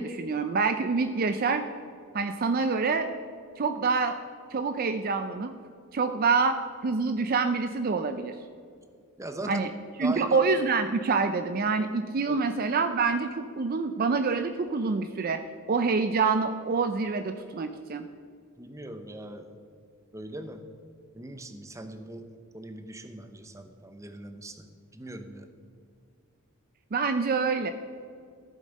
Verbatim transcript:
düşünüyorum. Belki Ümit Yaşar hani sana göre çok daha çabuk heyecanlanıp çok daha hızlı düşen birisi de olabilir. Ya zaten hani çünkü o yüzden üç ay dedim. Yani iki yıl mesela bence çok uzun, bana göre de çok uzun bir süre. O heyecanı o zirvede tutmak için. Bilmiyorum ya. Öyle mi? Emin misin? Sence bu konuyu bir düşün bence sen tam derinlemesine. Bilmiyorum ya. Bence öyle.